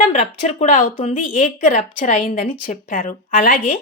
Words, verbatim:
Rupture కూడా అవుతుంది, egg rupture అయిందని చెప్పారు. అలాగే